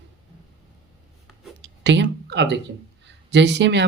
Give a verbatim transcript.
ठीक है। अब देखिए जैसे मैं